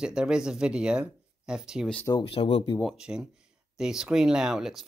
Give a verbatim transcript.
There is a video, F T Restore, which I will be watching. The screen layout looks